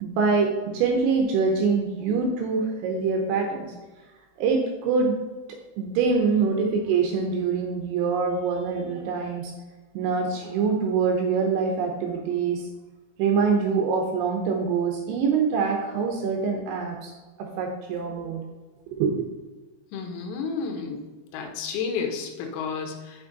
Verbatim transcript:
by gently judging you to healthier patterns. It could dim notification during your vulnerable times, nudge you toward real life activities, remind you of long term goals, even track how certain apps affect your mood. Hmm, that's genius because